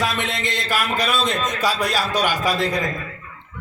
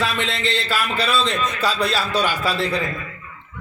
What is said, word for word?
मिलेंगे, ये काम करोगे। कहा भैया हम तो रास्ता देख रहे हैं।